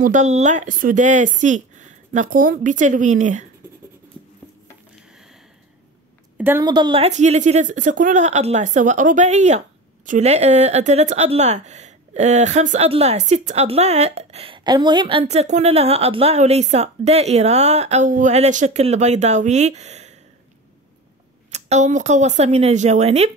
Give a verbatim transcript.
مضلع سداسي نقوم بتلوينه. إذا المضلعات هي التي تكون لها أضلاع سواء رباعية ثلاث أضلاع خمس أضلاع ست أضلاع، المهم أن تكون لها أضلاع وليس دائرة أو على شكل بيضاوي أو مقوسة من الجوانب.